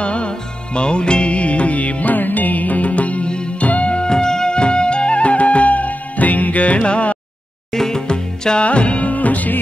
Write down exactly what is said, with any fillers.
മൗലീമണി തിങ്കളാ ചാരുഷി